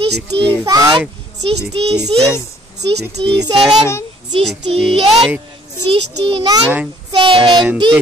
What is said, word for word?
sixty-five, sixty-six, sixty-seven, sixty-eight, sixty-nine, seventy.